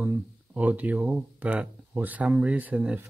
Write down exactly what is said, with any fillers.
on audio, but for some reason if